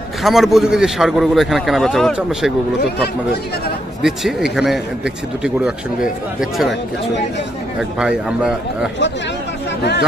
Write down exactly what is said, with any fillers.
খামার উপযোগী যে ষাঁড় গরুগুলো এখানে কেনা বেচা হচ্ছে আমরা সেই গরুগুলো তথ্য আপনাদের দিচ্ছি। এখানে দেখছি দুটি গরু একসঙ্গে দেখছেন এক কিছু এক ভাই, আমরা